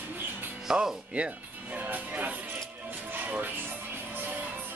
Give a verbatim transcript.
Oh, yeah. Yeah, I think I have to change into shorts.